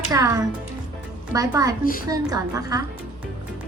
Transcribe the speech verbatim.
จะบายบายเพื่อนๆก่อนนะคะ